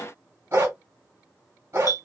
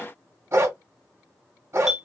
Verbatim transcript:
(no speech)